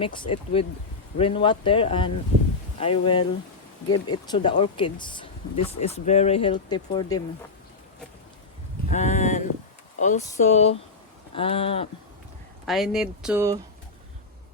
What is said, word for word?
Mix it with rainwater and I will give it to the orchids. This is very healthy for them. And also uh, I need to